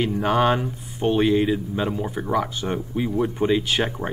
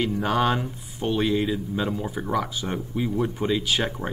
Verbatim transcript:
a non-foliated metamorphic rock. So we would put a check right